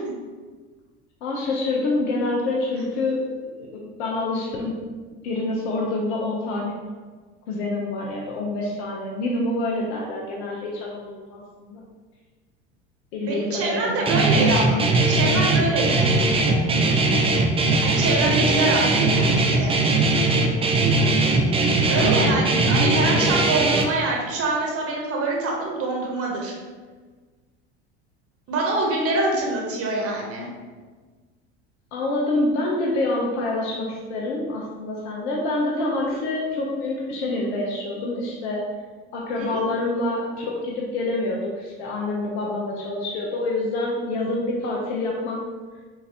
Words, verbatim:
Aa, şaşırdım genelde çünkü ben alıştım birine sorduğumda on tane kuzenim var ya da on beş tane. Minimum öyle derler. Genelde hiç anlamadım aslında. Bildiğim Benim çevrem de kadarıyla. böyleydi ama. Benim çevrem böyleydi. Yani çevremdekiler aslında. Öyle yani. Hani her akşam dondurma yerdim. Şu an mesela benim favori tatlım dondurmadır. Bana o günleri hatırlatıyor yani. Anladım. Ben de bir anı paylaşmak isterim aslında seninle. Ben de tam aksi çok büyük bir şehirde yaşıyordum. İşte Hı hı. akrabalarımla çok gidip gelemiyorduk. İşte annem de babam da çalışıyordu. O yüzden yazın bir tatil yapmak